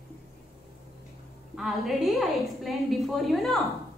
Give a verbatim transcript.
Already I explained before, you know.